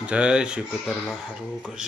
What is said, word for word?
જય શ્રી કુતર મહારાજ.